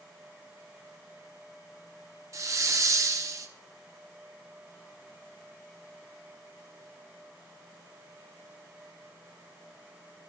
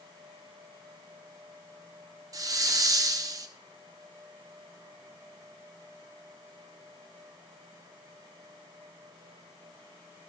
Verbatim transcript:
(no speech)